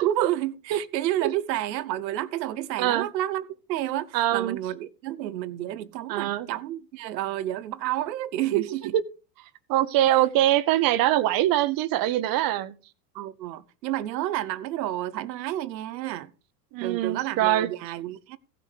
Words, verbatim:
Đúng rồi, kiểu như là, cái sàn á, mọi người lắc cái xong rồi cái sàn nó Ờ. lắc, lắc, lắc theo á, mà Ừ. mình ngồi tiếp đó thì mình dễ bị chóng mặt, Ờ. chóng ờ, dễ bị mắc ói á, kiểu kiểu như vậy. Ok, ok, tới ngày đó là quẩy lên chứ sợ gì nữa à. Ờ, nhưng mà nhớ là mặc mấy cái đồ thoải mái thôi nha, đừng đừng Ừ, có mặc đồ rồi. dài quá.